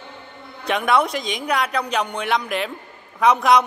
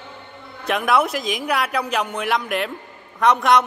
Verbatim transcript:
Trận đấu sẽ diễn ra trong vòng mười lăm điểm. Không không,